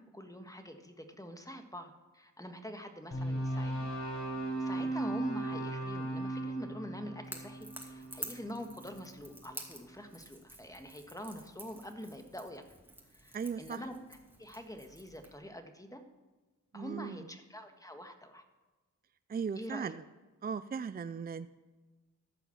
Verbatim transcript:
كل يوم حاجة جديدة كده ونساعد بعض، أنا محتاجة حد مثلًا يساعدني، ساعتها هم هيغريهم، إنما فكرة ما تقول لهم نعمل أكل صحّي هييجي في دماغهم خضار مسلوق على طول وفراخ مسلوقة، فيعني هيكرهوا نفسهم قبل ما يبدأوا ياكلوا، أيوه إنما لو صح. في حاجة لذيذة بطريقة جديدة، هم إمم. هيتشجعوا ليها واحدة واحدة، أيوه إيه رأيك؟ فعلًا، آه فعلًا